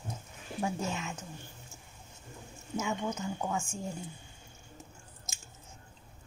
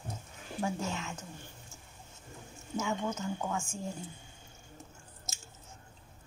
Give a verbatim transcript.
bandeado. Naabutan ko kasi yan eh.